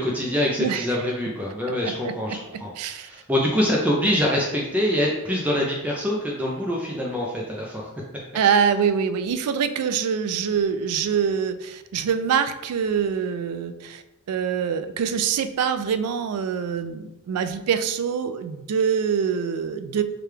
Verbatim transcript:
quotidien avec ces petits imprévus, quoi. Ouais, ouais, je comprends, je comprends. Bon, du coup, ça t'oblige à respecter et à être plus dans la vie perso que dans le boulot, finalement, en fait, à la fin. Ah oui, oui, oui. Il faudrait que je je je je marque, heu heu, que je sépare vraiment, heu, ma vie perso de de